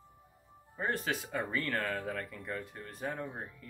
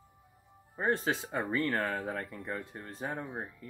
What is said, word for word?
Where is this arena that I can go to? Is that over here?